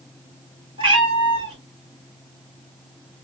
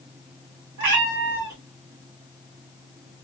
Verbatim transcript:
(no speech)